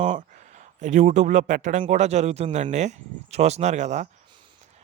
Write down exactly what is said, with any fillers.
యూట్యూబ్లో పెట్టడం కూడా జరుగుతుందండి. చూస్తున్నారు కదా.